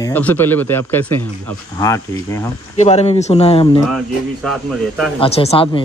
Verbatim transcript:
सबसे पहले बताइए आप कैसे हैं आप? हाँ ठीक है हम। ये बारे में भी सुना है हमने। हाँ ये भी साथ में रहता है। अच्छा साथ में